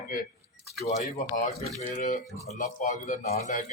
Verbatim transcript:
ਕਿ ਜਵਾਈ ਵਹਾ ਕੇ ਫਿਰ ਅੱਲਾਹ ਪਾਕ ਦਾ ਨਾਮ ਲੈ ਕੇ